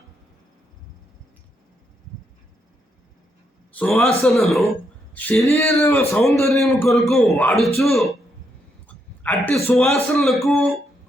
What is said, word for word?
సువాసనలు శరీర సౌందర్యం కొరకు వాడుచు అట్టి సువాసనలకు